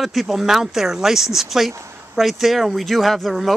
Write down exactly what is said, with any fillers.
People mount their license plate right there, and we do have the remote